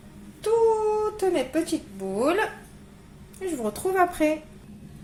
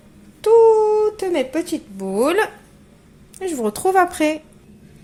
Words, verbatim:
toutes mes petites boules et je vous retrouve après.